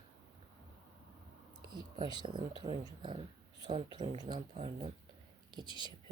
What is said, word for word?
İlk başladığım turuncudan, son turuncudan pardon geçiş yapıyorum.